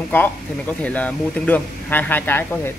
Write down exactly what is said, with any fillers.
không có thì mình có thể là mua tương đương hai hai cái có thể